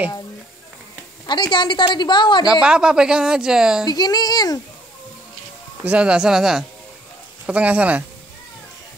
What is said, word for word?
Adek jangan ditaruh di bawah, Dek. Gak apa-apa, pegang aja. Diginiin. Di sana, sana, sana. Ke tengah sana.